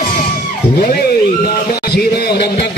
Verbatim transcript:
Woi, Bapak Siro dan